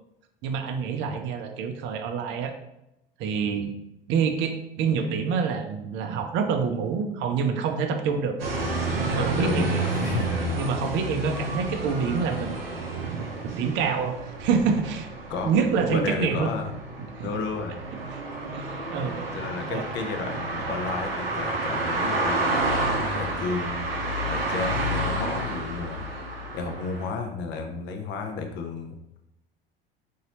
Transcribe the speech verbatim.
Nhưng mà anh nghĩ lại nha, là kiểu thời online á, thì cái cái cái nhược điểm á là là học rất là buồn ngủ, hầu như mình không thể tập trung được. Mà không biết em nhưng mà không biết em có cảm thấy cái ưu điểm là mình mình điểm cao hông? Có, Nhất là thi vấn đề trắc này nghiệm á. có đôi luôn rồi. Ừ. Cho nên là cái cái giai đoạn online thì nó cảm thấy cương, đại trà, em học môn hóa nên là em lấy hóa đại cương